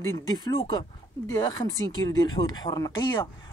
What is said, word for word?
غادي ندي فلوكه نديها خمسين كيلو ديال الحوت الحر نقيه